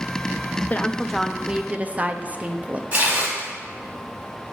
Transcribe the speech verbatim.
But Uncle John waved it aside disdainfully.